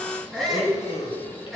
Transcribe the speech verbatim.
(no speech)